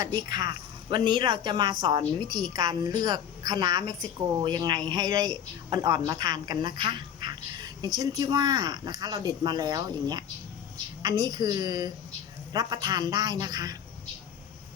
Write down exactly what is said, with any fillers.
สวัสดีค่ะวันนี้เราจะมาสอนวิธีการเลือกคะน้าเม็กซิโกยังไงให้ได้อ่อนๆมาทานกันนะคะค่ะอย่างเช่นที่ว่านะคะเราเด็ดมาแล้วอย่างเงี้ยอันนี้คือรับประทานได้นะคะ